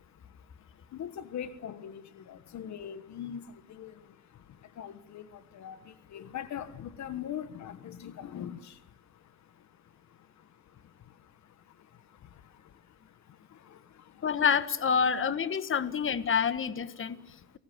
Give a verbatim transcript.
That's a great combination, right? So maybe something in a counseling or therapy field, but uh, with a more artistic approach. Perhaps, or uh, maybe something entirely different.